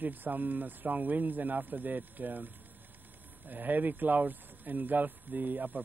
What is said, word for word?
did some strong winds, and after that uh, heavy clouds engulfed the upper